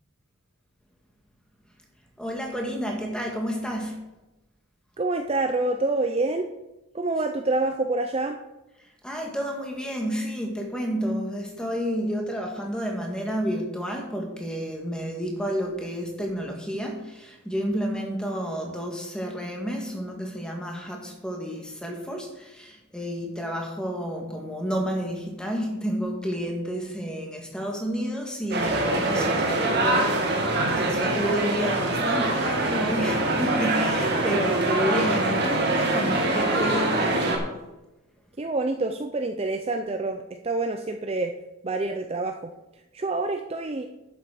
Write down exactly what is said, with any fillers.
Hola Corina, ¿qué tal? ¿Cómo estás? ¿Cómo estás, Ro? ¿Todo bien? ¿Cómo va tu trabajo por allá? Ay, todo muy bien, sí, te cuento. Estoy yo trabajando de manera virtual porque me dedico a lo que es tecnología. Yo implemento dos C R Ms, uno que se llama HubSpot y Salesforce, eh, y trabajo como nómada digital. Tengo clientes en Estados Unidos y en Qué bonito, súper interesante, Ro. Está bueno siempre variar de trabajo. Yo ahora estoy